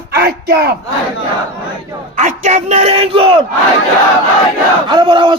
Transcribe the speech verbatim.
আইকাপ আইকাপ আইকাপ নারায়ণগঞ্জ আইকাপ আইকাপ আরে বড়